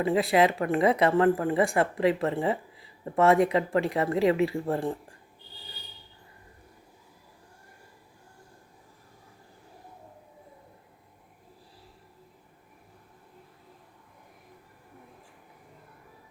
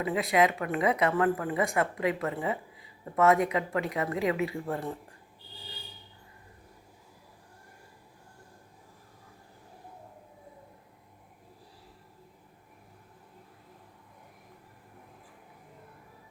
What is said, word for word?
பண்ணுங்கள், ஷேர் பண்ணுங்கள், கமெண்ட் பண்ணுங்கள், சப்ஸ்கிரைப் பாருங்கள். இந்த பாதியை கட் பண்ணி காமிக்கிறேன், எப்படி இருக்குது பாருங்கள்.